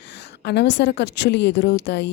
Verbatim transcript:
అనవసర ఖర్చులు ఎదురవుతాయి.